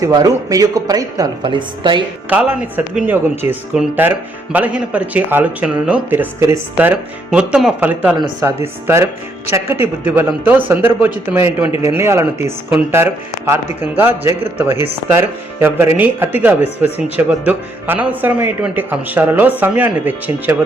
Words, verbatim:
వారు మీ యొక్క ప్రయత్నాలు ఫలిస్తాయి. కాలాన్ని సద్వినియోగం చేసుకుంటారు. బలహీనపరిచే ఆలోచనలను తిరస్కరిస్తారు. ఉత్తమ ఫలితాలను సాధిస్తారు. చక్కటి బుద్ధిబలంతో సందర్భోచితమైనటువంటి నిర్ణయాలను తీసుకుంటారు. ఆర్థికంగా జాగ్రత్త వహిస్తారు. ఎవరిని అతిగా విశ్వసించవద్దు. అనవసరమైనటువంటి అంశాలలో సమయాన్ని వెచ్చించవద్దు.